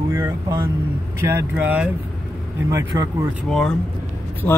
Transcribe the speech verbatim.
We are up on Chad Drive in my truck where it's warm.